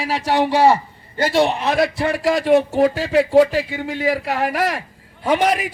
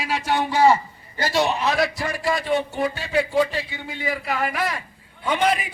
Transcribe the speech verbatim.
कहना चाहूंगा, ये जो आरक्षण का जो कोटे पे कोटे क्रीमी लेयर का है ना, हमारी